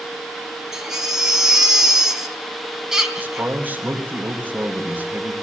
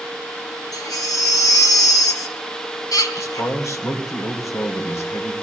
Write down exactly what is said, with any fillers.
Of course, multiple old solder is heavy